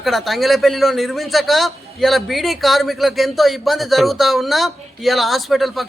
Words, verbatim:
అక్కడ తంగెలపల్లిలో నిర్మించక ఇలా బీడీ కార్మికులకు ఎంతో ఇబ్బంది జరుగుతూ ఉన్నా ఇలా హాస్పిటల్